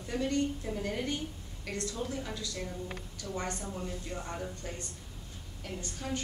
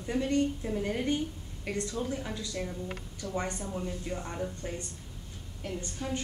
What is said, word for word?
Femininity, femininity, it is totally understandable to why some women feel out of place in this country.